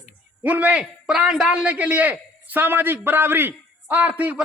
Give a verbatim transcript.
उनमें प्राण डालने के लिए सामाजिक बराबरी, आर्थिक